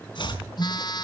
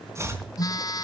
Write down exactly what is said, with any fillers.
(no speech)